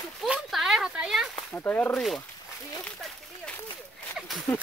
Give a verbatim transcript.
Su punta es hasta allá. Hasta allá arriba. Sí, es un cartilillo tuyo.